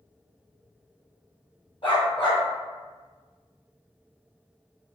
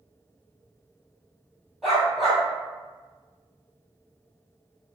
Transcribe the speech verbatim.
(no speech)